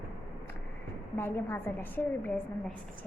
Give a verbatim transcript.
Meryem hazırlaşır, birazdan ders geçelim.